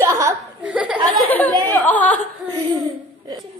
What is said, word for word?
Stop.